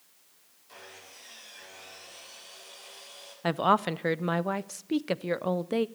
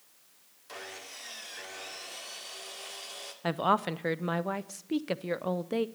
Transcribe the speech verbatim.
I've often heard my wife speak of your old days.